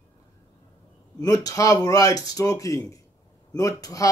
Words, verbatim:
not to have right talking, not to have